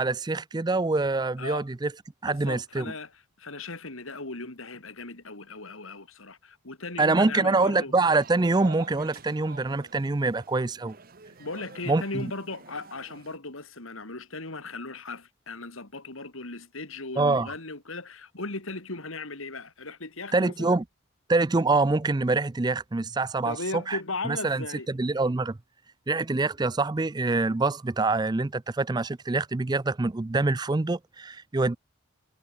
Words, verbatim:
على سيخ كده وبيقعد اه يتلف لحد ما بالظبط. يستوي. فانا فانا شايف ان ده اول يوم ده هيبقى جامد قوي قوي قوي قوي بصراحه. وتاني انا يوم ممكن هنعمل انا اقول لك برضو. بقى على تاني يوم، ممكن اقول لك تاني يوم برنامج تاني يوم هيبقى كويس قوي. بقول لك ايه، تاني يوم ممكن. برضو ع- عشان برضو بس ما نعملوش تاني يوم هنخلوه الحفل يعني، نظبطه برضو الستيج اه والمغني وكده. قول لي تالت يوم هنعمل ايه بقى، رحله يخت تالت مثلا؟ يوم تالت يوم اه ممكن نبقى رحله اليخت من الساعه سبعة طب هي الصبح بتبقى عامله مثلا ستة ازاي؟ بالليل او المغرب. رحله اليخت يا صاحبي، آه، الباص بتاع اللي انت اتفقت مع شركه اليخت بيجي ياخدك من قدام الفندق، يوديك